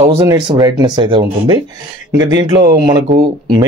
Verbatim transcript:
Thousand nits brightness అయితే ఉంటుంది. ఇంకా దీంట్లో మనకు